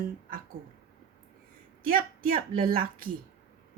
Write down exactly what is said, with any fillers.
aku. Tiap-tiap lelaki